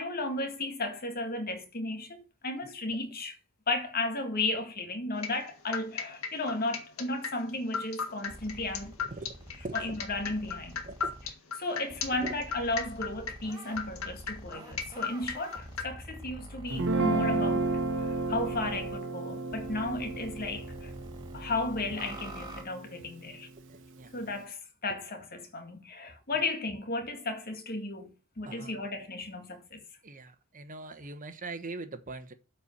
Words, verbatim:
no longer see success as a destination I must reach, but as a way of living. Not that I'll, you know, not not something which is constantly I'm uh, running behind. So it's one that allows growth, peace, and purpose to coexist. So in short, success used to be more about how far I could go, but now it is like how well I can live without getting there. Yeah. So that's that's success for me. What do you think? What is success to you? What is Uh, your definition of success? yeah, you know, you mentioned I agree with the points